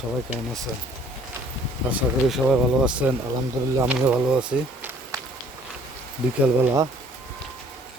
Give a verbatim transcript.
সবাই কেমন আছেন? আশা করি সবাই ভালো আছেন। আলহামদুলিল্লাহ আমিও ভালো আছি। বিকালবেলা